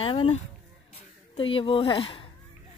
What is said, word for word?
है ना, तो ये वो है